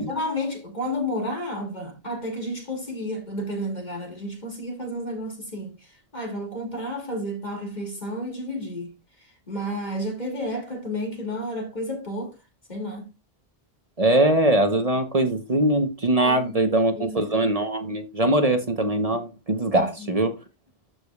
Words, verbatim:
Geralmente, quando eu morava, até que a gente conseguia, dependendo da galera, a gente conseguia fazer uns negócios assim. Ai, vamos comprar, fazer tal refeição e dividir. Mas já teve época também que não era coisa pouca, sei lá. É, às vezes é uma coisinha de nada e dá uma confusão enorme. Já morei assim também, não, que desgaste, viu?